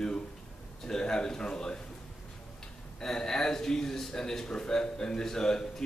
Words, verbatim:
do to have eternal life. And as Jesus and this, prof- and this uh,